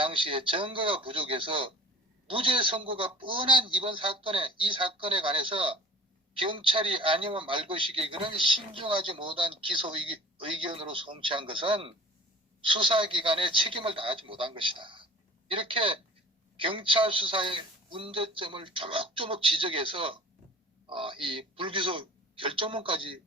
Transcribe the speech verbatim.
당시에 증거가 부족해서 무죄 선고가 뻔한 이번 사건에 이 사건에 관해서 경찰이 아니면 말 것이기 그런 신중하지 못한 기소 의견으로 송치한 것은 수사기관의 책임을 다하지 못한 것이다. 이렇게 경찰 수사의 문제점을 조목조목 지적해서 어, 이 불기소 결정문까지